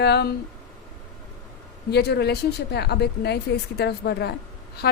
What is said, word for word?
um, ये जो relationship है अब एक नए फेज की तरफ बढ़ रहा है.